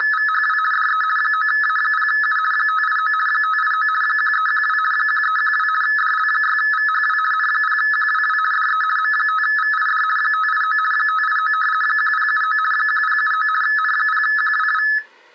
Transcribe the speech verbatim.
(no speech)